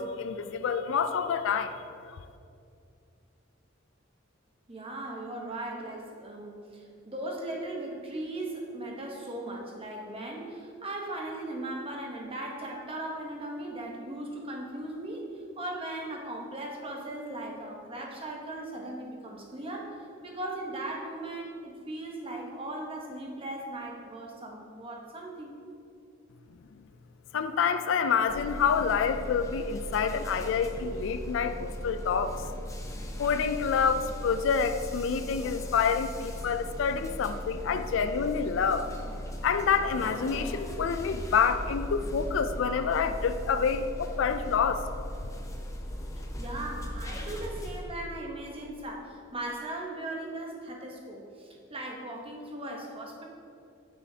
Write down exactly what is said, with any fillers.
invisible most of the time. Yeah, you're right. Like um, those little victories matter so much. Like when I finally remember an entire chapter of anatomy that used to confuse me, or when a complex process like a Krebs cycle suddenly becomes clear, because in that moment it feels like all the sleepless night was some worth something. Sometimes I imagine how life will be inside an I I T late night hostel talks. Coding clubs, projects, meeting inspiring people, studying something I genuinely love. And that imagination pulled me back into focus whenever I drift away or felt lost. Yeah, I do the same when I imagine sa- myself wearing a stethoscope, like walking through a hospital